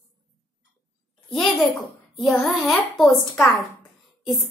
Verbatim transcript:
ये देखो, यह है पोस्ट कार्ड। इस